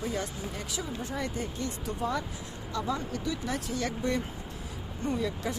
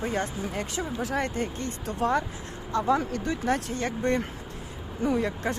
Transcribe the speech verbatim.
Пояснення. Якщо ви бажаєте якийсь товар, а вам ідуть, наче якби, ну, як кажуть,